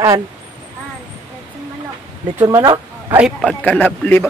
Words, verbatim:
An? An, lechon manok. Lechon manok? Oh, ay, pagkalabli ba?